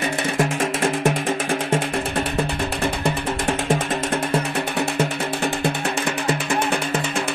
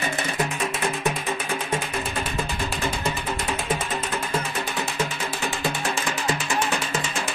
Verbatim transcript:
(no speech)